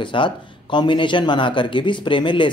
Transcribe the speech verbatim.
के साथ कॉम्बिनेशन बना करके भी स्प्रे में ले